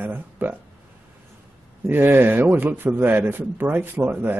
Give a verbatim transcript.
But yeah, always look for that. If it breaks like that,